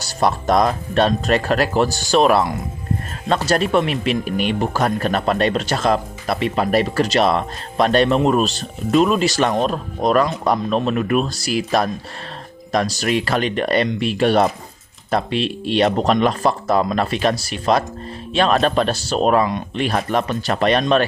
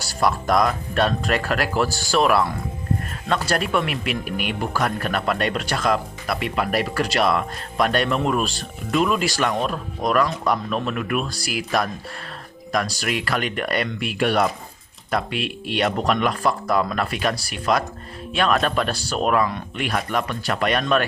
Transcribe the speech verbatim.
fakta dan track record seseorang. Nak jadi pemimpin ini bukan kena pandai bercakap, tapi pandai bekerja, pandai mengurus. Dulu di Selangor, orang U M N O menuduh si Tan, Tan Sri Khalid M B gagap. Tapi ia bukanlah fakta menafikan sifat yang ada pada seseorang. Lihatlah pencapaian mereka.